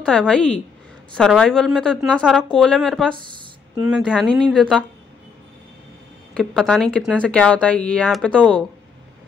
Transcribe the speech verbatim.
होता है भाई, सर्वाइवल में तो इतना सारा कोल है मेरे पास, मैं ध्यान ही नहीं देता कि पता नहीं कितने से क्या होता है। यहाँ पे तो